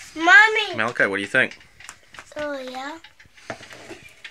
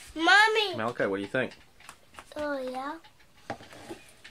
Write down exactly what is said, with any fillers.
Mommy. Malco, what do you think? Oh, yeah.